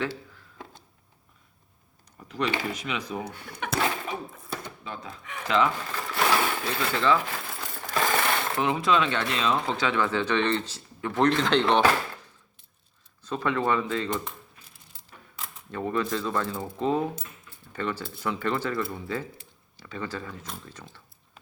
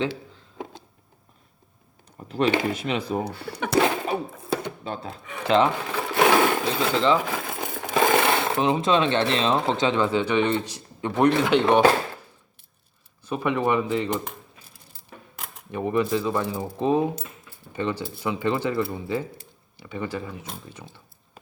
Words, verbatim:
아, 누가 이렇게 열심히 했어. 아우 나왔다. 자 여기서 제가 돈을 훔쳐가는 게 아니에요. 걱정하지 마세요. 저 여기 이거 보입니다. 이거 수업하려고 하는데 이거 오백 원짜리도 많이 넣었고 백 원짜리 전 백 원짜리가 좋은데 백 원짜리 한 이 정도 이 정도